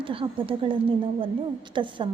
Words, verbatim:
ಅಂತಹ ಪದಗಳ ನೆನವನ್ನು ತತ್ಸಮ